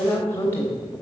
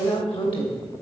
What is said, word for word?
How do